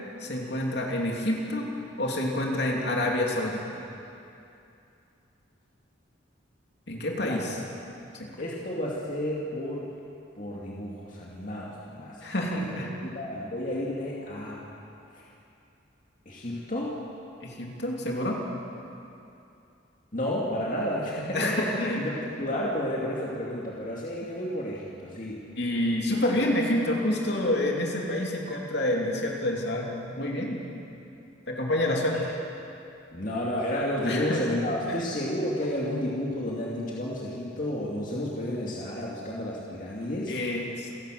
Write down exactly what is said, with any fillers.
¿Se encuentra en Egipto o se encuentra en Arabia Saudita? ¿En qué país? Esto va a ser por, por dibujos animados nomás. Voy a irme a Egipto. ¿Egipto? ¿Seguro? No, para nada. Claro, no por esa pregunta, pero sí, yo voy por Egipto, sí. Y súper bien, Egipto. Justo en ese país se encuentra el desierto del Sahara. Muy bien. Te acompaña la suerte. No, no, eran los dibujos animados. Estoy seguro que hay algún dibujo donde han dicho vamos a Egipto o nos hemos perdido en el Sahara buscando las pirámides. Eh,